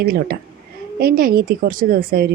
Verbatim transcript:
ഇതിലോട്ടാണ്. എൻ്റെ അനിയത്തി കുറച്ച് ദിവസമായി ഒരു